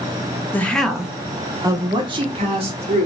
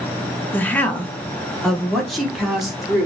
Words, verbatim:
the half of what she passed through